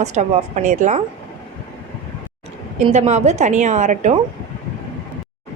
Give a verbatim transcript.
Stove off பண்ணிடலாம். இந்த மாவு தனியாக ஆறட்டும்.